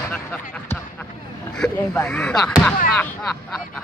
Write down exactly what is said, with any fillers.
Vậy bạn